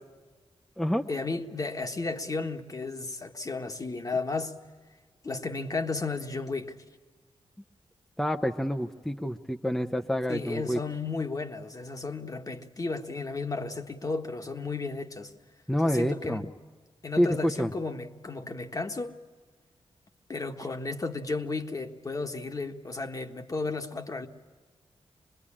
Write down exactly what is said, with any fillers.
Ajá. Eh, a mí, de, así de acción, que es acción así y nada más, las que me encantan son las de John Wick. Estaba pensando justico, justico en esa saga de Sí, John esas Wick. son muy buenas, o sea, esas son repetitivas, tienen la misma receta y todo, pero son muy bien hechas. O sea, No, de siento que hecho. en, en Sí, te otras de acción escucho. como, me, como que me canso, pero con estas de John Wick eh, puedo seguirle, o sea, me, me puedo ver las cuatro al,